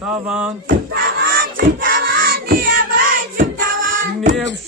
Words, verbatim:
Tavan. Tavan, tavan, niye ben tavan. Niye